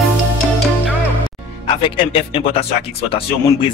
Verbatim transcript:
Avec M F importation et exportation, mon